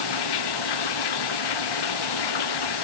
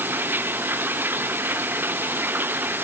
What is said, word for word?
(no speech)